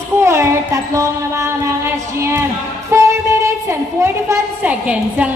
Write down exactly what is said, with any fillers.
Score, tatlong lamang ng S G M. four minutes and forty-five seconds.